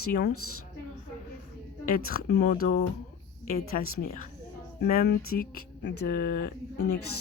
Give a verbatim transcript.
science, être modo et tasmir. Même tic de